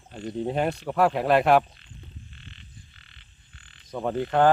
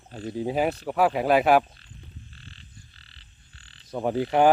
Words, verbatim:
อยู่ดีมีแห้งสุขภาพแข็งแรงครับสวัสดีครับ